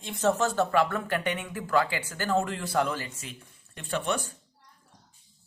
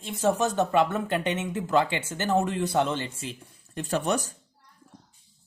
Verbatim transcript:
if suppose the problem containing the brackets, then how do you solve? Let's see. If suppose